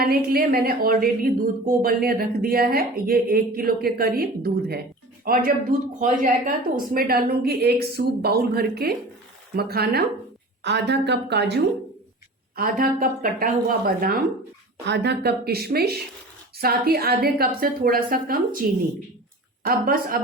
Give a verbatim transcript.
बनाने के लिए मैंने ऑलरेडी दूध को उबलने रख दिया है। ये एक किलो के करीब दूध है और जब दूध खौल जाएगा तो उसमें डालूंगी एक सूप बाउल भर के मखाना, आधा कप काजू, आधा कप कटा हुआ बादाम, आधा कप किशमिश, साथ ही आधे कप से थोड़ा सा कम चीनी। अब बस अब